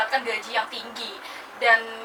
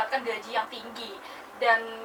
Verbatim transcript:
gaji yang tinggi dan